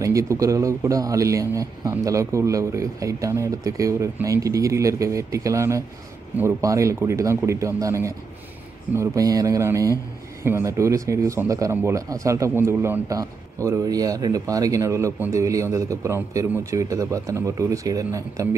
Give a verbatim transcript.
இறங்கி தூக்குற அளவுக்கு கூட ஆள் இல்லையாங்க. அந்தளவுக்கு உள்ள ஒரு ஹைட்டான இடத்துக்கு ஒரு நைன்டி டிகிரியில் இருக்க வெர்டிக்கலான ஒரு பாறையில் கூட்டிகிட்டு தான் கூட்டிகிட்டு வந்தானுங்க. இன்னொரு பையன் இறங்குறானே, இவன் அந்த டூரிஸ்ட் கைடுக்கு சொந்தக்காரன் போல். அசால்ட்டாக பூந்து உள்ளே வந்துட்டான். ஒரு வழியாக ரெண்டு பாறைக்கு நடுவில் பூந்து வெளியே வந்ததுக்கப்புறம் பெருமூச்சு விட்டதை பார்த்து நம்ம டூரிஸ்ட் கைடு என்ன, தம்பி